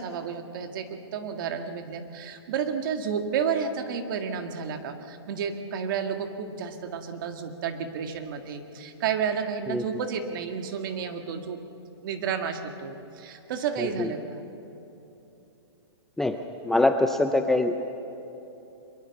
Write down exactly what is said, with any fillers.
कसा वागू शकतो ह्याचं एक उत्तम उदाहरण तुम्ही दिलंत. बरं तुमच्या झोपेवर ह्याचा काही परिणाम झाला का? म्हणजे काही वेळा लोकं खूप जास्त तासंतास झोपतात डिप्रेशनमध्ये. काही वेळेला काहींना हं, हं. झोपच येत नाही, इन्सोमेनिया होतो, झोप निद्रानाश होतो. तसं हं, काही हं. झालं का? नाही, मला तसं तर काही